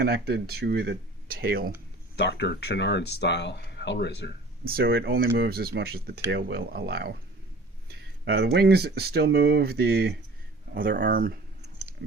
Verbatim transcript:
connected to the tail. Doctor Channard style Hellraiser. So it only moves as much as the tail will allow. Uh, the wings still move. The other arm